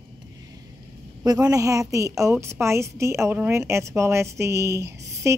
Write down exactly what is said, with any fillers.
We're going to have the Old Spice deodorant as well as the